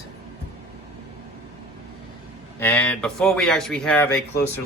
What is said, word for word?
And before we actually have a closer